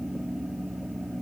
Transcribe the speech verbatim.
(no speech)